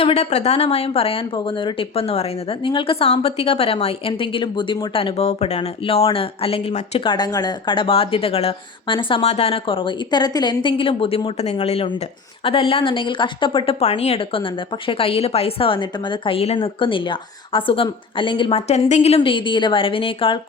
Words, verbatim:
ഇവിടെ പ്രധാനമായും പറയാൻ പോകുന്ന ഒരു ടിപ്പ് എന്ന് പറയുന്നത്, നിങ്ങൾക്ക് സാമ്പത്തികപരമായി എന്തെങ്കിലും ബുദ്ധിമുട്ട് അനുഭവപ്പെടുകയാണ്, ലോണ് അല്ലെങ്കിൽ മറ്റു കടങ്ങൾ, കടബാധ്യതകൾ, മനസമാധാനക്കുറവ്, ഇത്തരത്തിൽ എന്തെങ്കിലും ബുദ്ധിമുട്ട് നിങ്ങളിലുണ്ട്. അതല്ലാന്നുണ്ടെങ്കിൽ കഷ്ടപ്പെട്ട് പണിയെടുക്കുന്നുണ്ട്, പക്ഷേ കയ്യിൽ പൈസ വന്നിട്ടും അത് കയ്യിൽ നിൽക്കുന്നില്ല, അസുഖം അല്ലെങ്കിൽ മറ്റെന്തെങ്കിലും രീതിയിൽ വരവിനേക്കാൾ